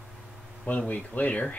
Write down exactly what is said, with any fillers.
One week later,